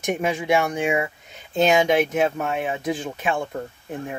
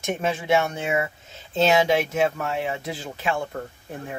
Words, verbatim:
tape measure down there, and I have my uh, digital caliper in there.